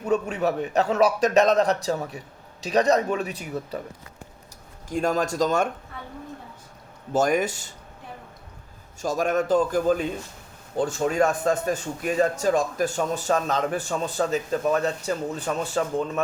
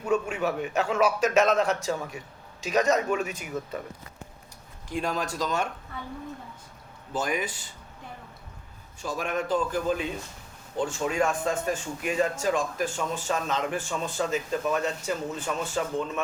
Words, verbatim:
পুরোপুরিভাবে, এখন রক্তের ডালা দেখাচ্ছে আমাকে, ঠিক আছে? আমি বলে দিচ্ছি কী করতে হবে। কী নাম আছে তোমার? বয়স? সবার আগে তো ওকে বলি, ওর শরীর আস্তে আস্তে শুকিয়ে যাচ্ছে, রক্তের সমস্যা, নার্ভের সমস্যা দেখতে পাওয়া যাচ্ছে, মূল সমস্যা বোন